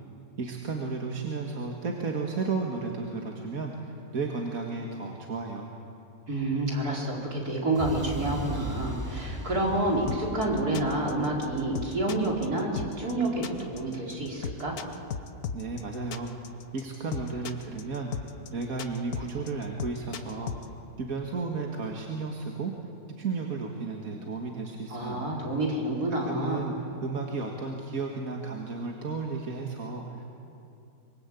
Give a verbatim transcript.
익숙한 노래로 쉬면서 때때로 새로운 노래도 들어주면 뇌 건강에 더 좋아요. 음, 알았어. 그게 뇌 건강에 중요하구나. 그럼 익숙한 노래나 음악이 기억력이나 집중력에도 도움이 될 수 있을까? 네, 맞아요. 익숙한 노래를 들으면 뇌가 이미 구조를 알고 있어서 주변 소음에 덜 신경 쓰고 집중력을 높이는 데 도움이 될 수 있어요. 아, 도움이 되는구나. 가끔은 음악이 어떤 기억이나 감정을 떠올리게 해서